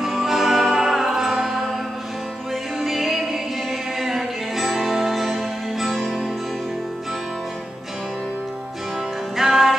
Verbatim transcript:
Not